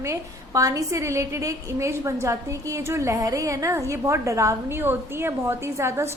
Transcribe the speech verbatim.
में पानी से रिलेटेड एक इमेज बन जाती है कि ये जो लहरें हैं ना, ये बहुत डरावनी होती हैं, बहुत ही ज़्यादा